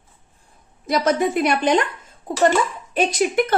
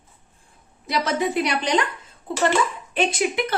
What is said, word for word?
या पद्धतीने आपल्याला कुकरला एक शिट्टी